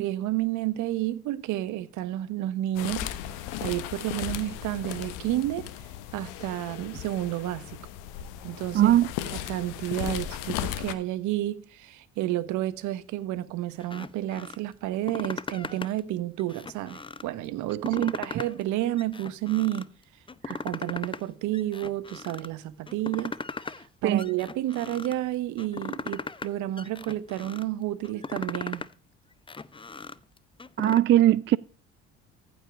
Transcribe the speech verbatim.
riesgo eminente ahí porque están los, los niños, ahí por lo menos están desde kinder hasta segundo básico. Entonces, Ah, la cantidad de chicos que hay allí. El otro hecho es que, bueno, comenzaron a pelarse las paredes en tema de pintura, ¿sabes? Bueno, yo me voy con mi traje de pelea, me puse mi, mi pantalón deportivo, tú sabes, las zapatillas, para sí. ir a pintar allá y, y- y logramos recolectar unos útiles también. Ah, qué, qué